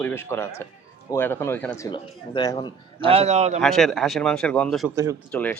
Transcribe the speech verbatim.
পরিবেশ করা আছে। ও এতক্ষণ ওইখানে ছিল, কিন্তু এখন হাঁসের হাঁসের মাংসের গন্ধ শুকতে শুকতে চলে এসেছে।